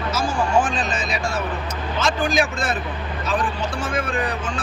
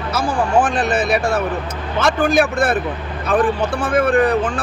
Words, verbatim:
ஆமாம்மா, மோகன்லால் லேட்டாக தான் வரும். பார்ட் ஒன்லேயே அப்படி தான் இருக்கும். அவருக்கு மொத்தமாகவே ஒரு ஒன்